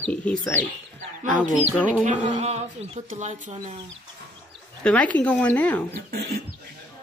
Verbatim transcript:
He, he's like, Mom, I will go on my own. Off and put the lights on now. The light can go on now.